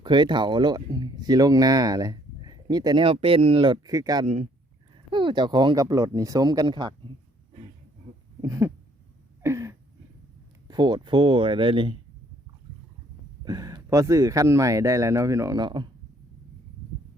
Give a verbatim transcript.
เคยเถาโลดสิลงหน้าเลยมีแต่แนวเป็นรถคือกันเจ้าของกับรถนี่สมกันคักโพดโพได้นี่พอซื้อขั้นใหม่ได้แล้วเนาะพี่น้องเนาะ